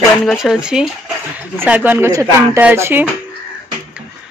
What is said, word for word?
ଶାଗୁଆନ ଗଛ ଅଛି ଶାଗୁଆନ ଗଛ ତିନିଟା ଅଛି